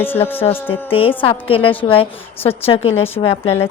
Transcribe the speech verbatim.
लक्ष असते ते साफ केल्याशिवाय स्वच्छ केल्याशिवाय आपल्याला